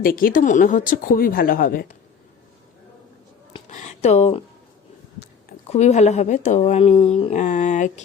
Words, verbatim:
দেখেই তো মনে হচ্ছে খুবই ভালো হবে, তো খুবই ভালো হবে। তো আমি